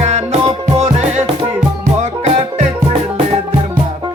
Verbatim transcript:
কেন